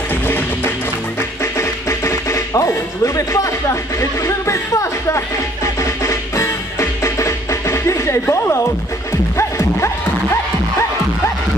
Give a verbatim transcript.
Oh, it's a little bit faster. It's a little bit faster. D J Bolo. Hey, hey, hey, hey, hey.